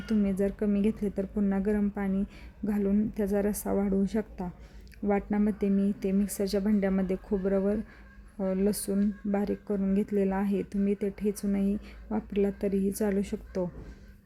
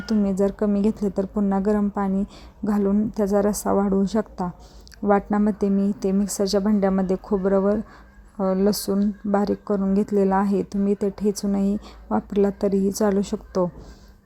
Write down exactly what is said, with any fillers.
तुम्ही जर कमी घेतले तर पुन्हा गरम पाणी घालून त्याचा रस्सा वाढवू शकता. वाटणामध्ये मी ते मिक्सरच्या भांड्यामध्ये खोबरं व लसूण बारीक करून घेतलेला आहे. तुम्ही ते ठेचूनही वापरला तरीही चालू शकतो.